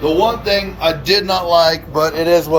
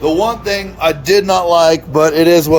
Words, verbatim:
The one thing I did not like, but it is what